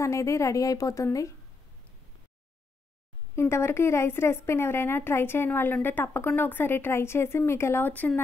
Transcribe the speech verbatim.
అనేది రెడీ అయిపోతుంది. ఇంతవరకు ఈ రైస్ రెసిపీని ఎవరైనా ట్రై చేయని వాళ్ళు ఉంటే తప్పకుండా ఒకసారి ట్రై చేసి మీకు ఎలా వచ్చింది